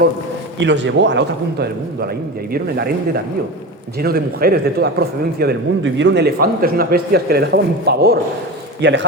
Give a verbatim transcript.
y los llevó a la otra punta del mundo, a la India, y vieron el harén de Darío, lleno de mujeres de toda procedencia del mundo, y vieron elefantes, unas bestias que le daban pavor, y Alejandro